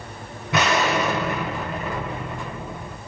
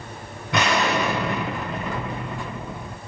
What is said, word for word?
(no speech)